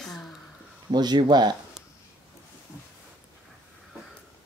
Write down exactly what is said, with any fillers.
Was you wet?